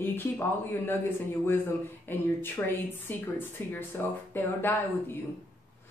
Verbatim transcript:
You keep all of your nuggets and your wisdom and your trade secrets to yourself, they'll die with you.